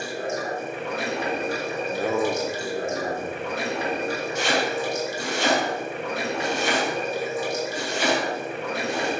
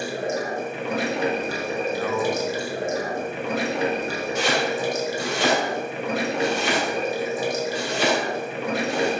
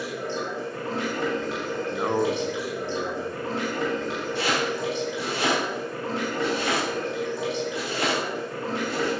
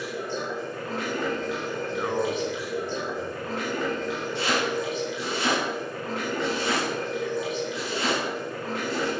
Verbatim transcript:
No.